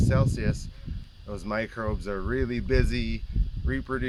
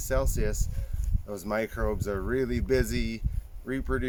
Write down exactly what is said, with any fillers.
Celsius, those microbes are really busy reproducing.